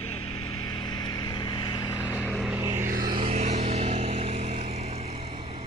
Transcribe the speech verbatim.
(no speech)